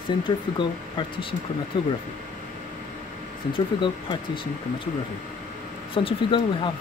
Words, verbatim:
Centrifugal partition chromatography. Centrifugal partition chromatography. Centrifugal, we have